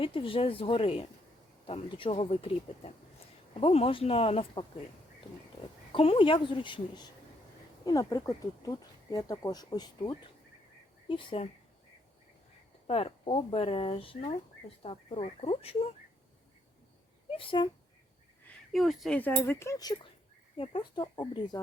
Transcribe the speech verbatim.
робити вже згори, там, до чого ви кріпите. Або можна навпаки. Кому як зручніше. І, наприклад, тут, тут, я також ось тут. І все. Тепер обережно, ось так прокручую. І все. І ось цей зайвий кінчик я просто обрізаю.